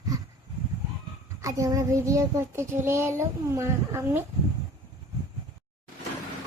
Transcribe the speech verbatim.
আজ আমরা ভিডিও করতে চলে এলো মা আমি।